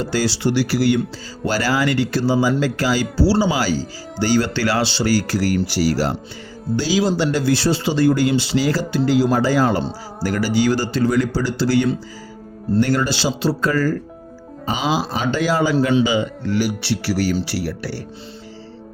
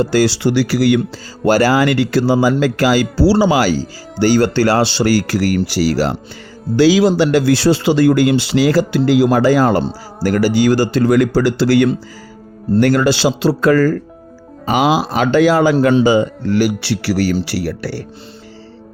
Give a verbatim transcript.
ദൈവത്തെ സ്തുതിക്കുകയും വരാനിരിക്കുന്ന നന്മയ്ക്കായി പൂർണ്ണമായി ദൈവത്തിൽ ആശ്രയിക്കുകയും ചെയ്യുക. ദൈവം തൻ്റെ വിശ്വസ്തതയുടെയും സ്നേഹത്തിൻ്റെയും അടയാളം നിങ്ങളുടെ ജീവിതത്തിൽ വെളിപ്പെടുത്തുകയും നിങ്ങളുടെ ശത്രുക്കൾ ആ അടയാളം കണ്ട് ലജ്ജിക്കുകയും ചെയ്യട്ടെ.